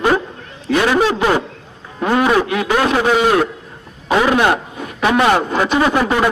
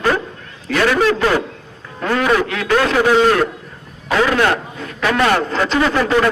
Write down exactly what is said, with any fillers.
ಎರಡನೇದ್ದು, ಇವರು ಈ ದೇಶದಲ್ಲಿ ಅವ್ರನ್ನ ತಮ್ಮ ಸಚಿವ ಸಂಪುಟ